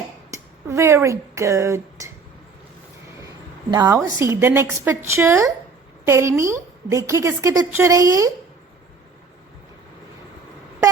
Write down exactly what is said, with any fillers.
Very good. Now see the next picture. Tell me, देखिए किसके picture है ये?